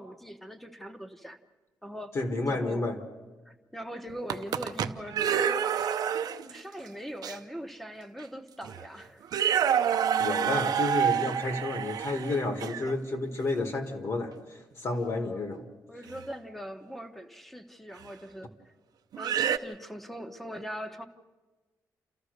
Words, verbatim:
五 G， 反正就全部都是山。然后对，明白明白。然后结果我一落地，或者说啥也没有呀，没有山呀，没有东西挡呀。有的，就是要开车，你开一个小时之之之类的山挺多的，三五百米这种。我是说在那个墨尔本市区，然后就是，然后就是从从从我家窗。